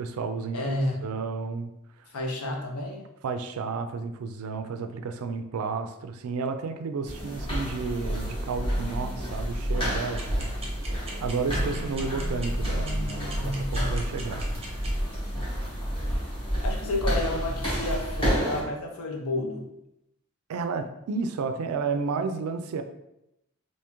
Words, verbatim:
O pessoal usa É, infusão, faz chá também? faz chá, faz infusão, faz aplicação em plastro, assim, e ela tem aquele gostinho, assim, de, de calda com nós, sabe? O cheiro dela. Agora eu esqueci o nome botânico dela, daqui a pouco vai chegar. Acho que você conhece uma que se a folha, ela parece a folha de boldo. Ela, isso, ela, tem, ela é mais lancia,